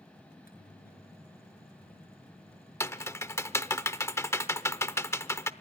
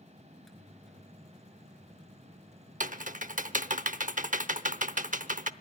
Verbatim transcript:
(no speech)